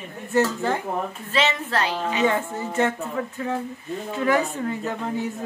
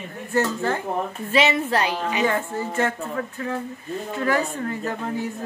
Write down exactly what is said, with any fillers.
Zenzai? Zenzai. Yes, just for translation in Japanese.